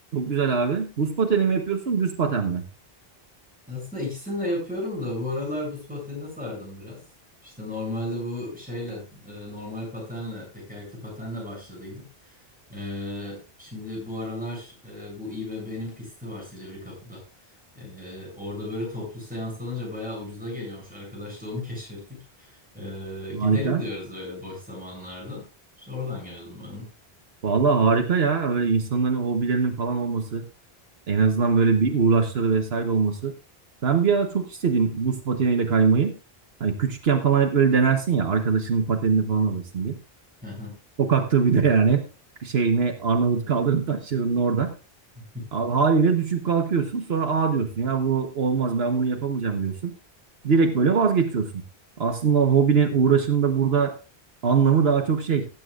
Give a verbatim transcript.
Çok güzel abi. Buz pateni mi yapıyorsun, düz paten mi? Aslında ikisini de yapıyorum da bu aralar buz patenine sardım biraz. İşte normalde bu şeyle, e, normal patenle, tekerlekli patenle başladıydım. E, Şimdi bu aralar e, bu İ B B'nin pisti var Silivri Kapı'da. E, Orada böyle toplu seanslanınca bayağı ucuza geliyormuş. Arkadaşla onu keşfettik. E, Gidelim Harika. diyoruz öyle boş zamanlarda. İşte oradan geldim ben. Vallahi harika ya. Öyle insanların hobilerinin falan olması. En azından böyle bir uğraşları vesaire olması. Ben bir ara çok istedim buz pateniyle kaymayı. Hani küçükken falan hep böyle denersin ya arkadaşının patenini falan alırsın diye. Hı hı. Sokakta bir de yani. Şey ne Arnavut kaldırım taşlarının orada. Abi haliyle düşüp kalkıyorsun. Sonra aa diyorsun ya bu olmaz ben bunu yapamayacağım diyorsun. Direkt böyle vazgeçiyorsun. Aslında hobinin uğraşının da burada anlamı daha çok şey.